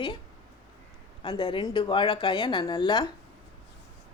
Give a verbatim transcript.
அந்த ரெண்டு வாழைக்காயை நான் நல்லா